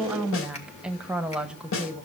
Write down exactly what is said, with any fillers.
almanac and chronological table.